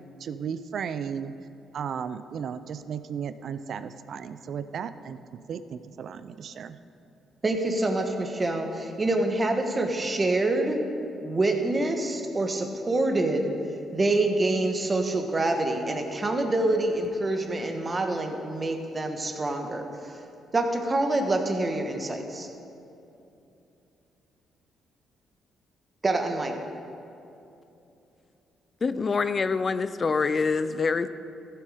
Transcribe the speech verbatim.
to reframe, um, you know, just making it unsatisfying. So with that, I'm complete. Thank you for allowing me to share. Thank you so much, Michelle. You know, when habits are shared, witnessed, or supported, they gain social gravity, and accountability, encouragement, and modeling make them stronger. Doctor Carla, I'd love to hear your insights. Got to unmic. Good morning, everyone. This story is very